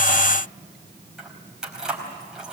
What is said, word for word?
(no speech)